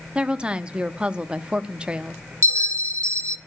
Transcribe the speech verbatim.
Several times we were puzzled by forking trails.